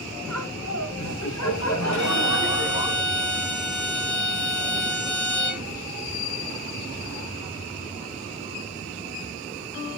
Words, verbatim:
(no speech)